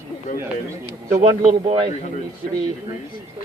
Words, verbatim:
The one little boy, he needs to be